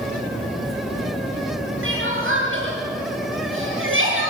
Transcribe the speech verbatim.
(no speech)